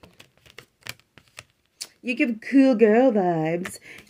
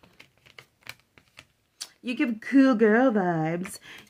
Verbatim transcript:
You give cool girl vibes.